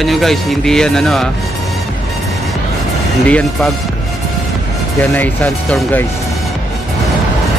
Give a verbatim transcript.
Nyo guys, hindi yan ano ah, hindi yan pag, yan ay sandstorm guys.